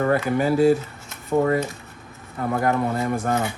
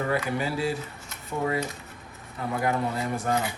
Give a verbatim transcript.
recommended for it. Um, I got them on Amazon.